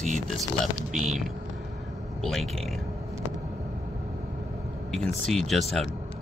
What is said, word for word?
see this left beam blinking. You can see just how